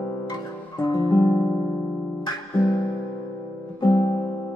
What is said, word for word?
(no speech)